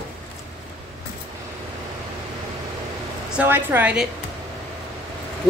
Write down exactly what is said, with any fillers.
So I tried it.